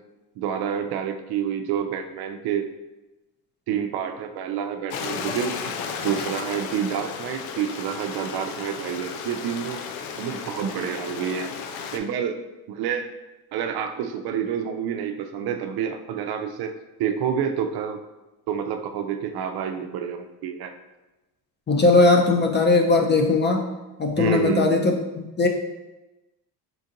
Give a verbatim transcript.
द्वारा डायरेक्ट की हुई जो बैटमैन के तीन पार्ट है, पहला है बैटमैन बिगिंस, दूसरा है दी डार्क नाइट, तीसरा है द डार्क नाइट राइजेस। ये तीनों मूवी बहुत बढ़िया मूवी है। एक बार भले अगर आपको सुपर हीरोज मूवी नहीं पसंद है तब भी अगर आप इसे देखोगे तो कह, तो मतलब कहोगे कि हाँ भाई ये बढ़िया मूवी है। चलो यार, तुम बता रहे हो, एक बार देखूंगा। अब तुमने हम्म बता हम्म। दी तो देख